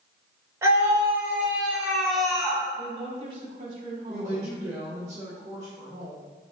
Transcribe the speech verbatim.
When both are sequestered He laid you home down and set a course for home.